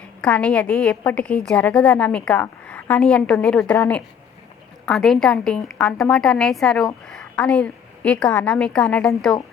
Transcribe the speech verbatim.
కానీ అది ఎప్పటికీ జరగదు అనామిక అని అంటుంది రుద్రాణి. అదేంటంటీ అంత మాట అనేశారు అని ఇక అనామిక అనడంతో